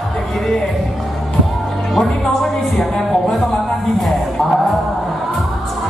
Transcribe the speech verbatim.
อย่างนี้นี่เองวันนี้น้องไม่มีเสียงไงผมเลยต้องรับหน้าที่แทน